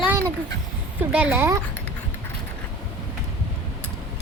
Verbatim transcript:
எனக்கு சுடலை.